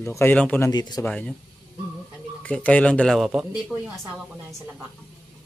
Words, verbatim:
Kayo lang po nandito sa bahay nyo? Mm, kami lang. K kayo lang dalawa po? Hindi po, yung asawa ko na sa labak.